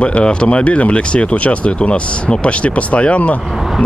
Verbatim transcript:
Автомобилем Алексей вот участвует у нас ну, почти постоянно.